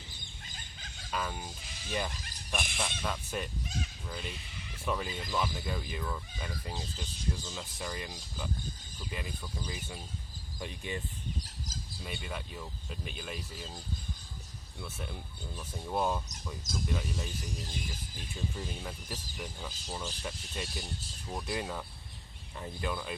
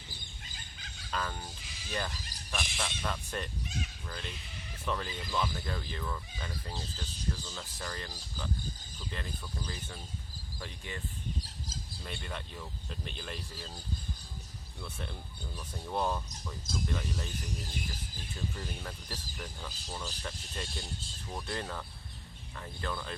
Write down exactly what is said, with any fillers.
And yeah, that, that that's it, really. It's not really, I'm not having a go at you or anything, it's just, it was unnecessary, and that could be any fucking reason that you give. Maybe that you'll admit you're lazy, and I'm not saying, I'm not saying you are, but it could be that you're lazy and you just need to improve in your mental discipline, and that's one of the steps you're taking toward doing that, and you don't over